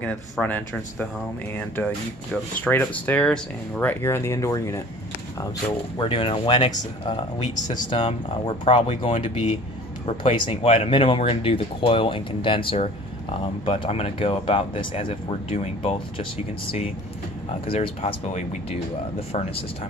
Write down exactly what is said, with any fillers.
At the front entrance to the home, and uh, you can go straight up the stairs, and we're right here in the indoor unit. Um, so we're doing a Lennox uh, Elite system. Uh, we're probably going to be replacing, well, at a minimum, we're going to do the coil and condenser, um, but I'm going to go about this as if we're doing both, just so you can see, because uh, there's a possibility we do uh, the furnace this time.